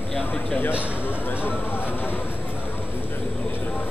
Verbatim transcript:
यहाँ पे चल